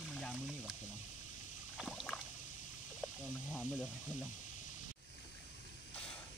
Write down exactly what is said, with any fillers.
มันยามมือนี่หว่าคนละก็มาหามือเลยคนละ